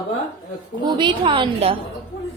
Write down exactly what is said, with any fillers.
খুবই ঠান্ডা।